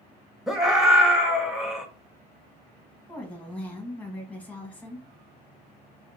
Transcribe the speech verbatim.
Poor little lamb, murmured Miss Allison.